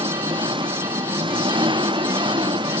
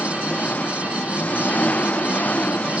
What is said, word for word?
(no speech)